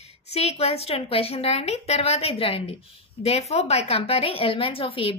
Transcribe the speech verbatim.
C equals to అని question రాయండి, తర్వాత ఇది రాయండి. Therefore, by comparing elements of A,